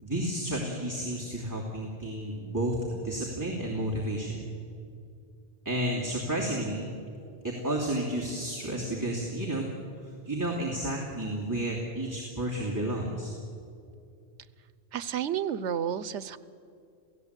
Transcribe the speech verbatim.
This strategy seems to help maintain both discipline and motivation. And surprisingly, it also reduces stress because you know, you know exactly where each portion belongs. Assigning roles has